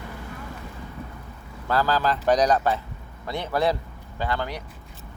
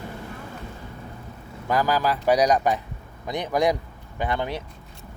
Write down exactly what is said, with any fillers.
มามามาไปได้ละไปมานี้มาเล่นไปหามามิ